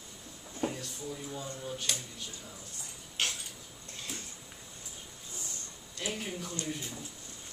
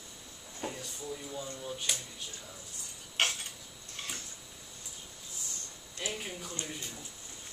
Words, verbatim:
He has forty-one World Championship medals. In conclusion,